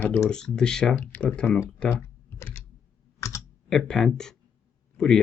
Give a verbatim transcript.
daha doğrusu dışa data nokta append buraya